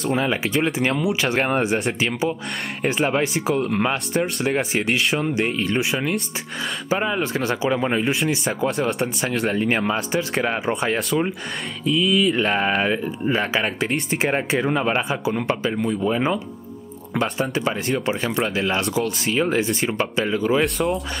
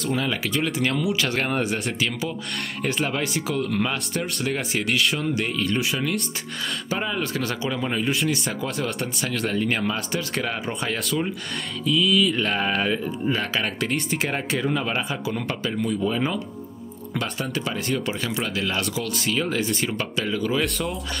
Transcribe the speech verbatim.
Una de la que yo le tenía muchas ganas desde hace tiempo es la Bicycle Masters Legacy Edition de Illusionist. Para los que no se acuerdan, bueno, Illusionist sacó hace bastantes años la línea Masters, que era roja y azul, y la, la característica era que era una baraja con un papel muy bueno, bastante parecido por ejemplo al de las Gold Seal, es decir, un papel grueso,